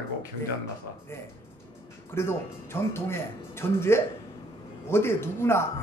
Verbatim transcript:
경전나사. 네. 그래도 전통의 전주에 어디에 누구나